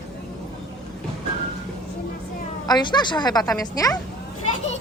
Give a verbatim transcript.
O, już nasza chyba tam jest, nie?